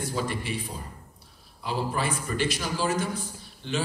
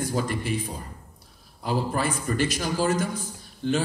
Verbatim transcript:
is what they pay for. Our price prediction algorithms learn